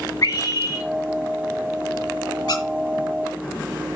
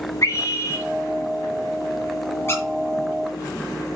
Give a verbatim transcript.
(no speech)